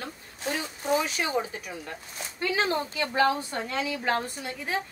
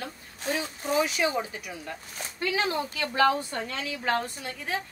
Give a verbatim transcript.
ഒരു ക്രോഷ്യോ കൊടുത്തിട്ടുണ്ട്. പിന്നെ നോക്കിയ ബ്ലൗസ്, ഞാൻ ഈ ബ്ലൗസ് ഇത്